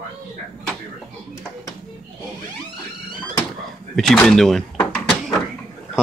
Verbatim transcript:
What you been doing?